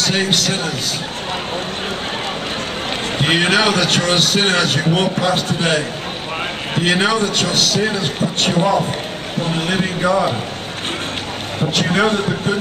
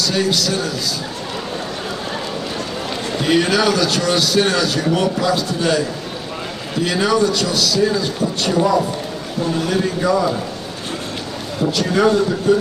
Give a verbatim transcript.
Save sinners. Do you know that you're a sinner as you walk past today? Do you know that your sin has put you off from the living God? But you know that the good